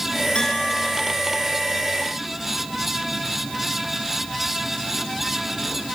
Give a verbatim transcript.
(no speech)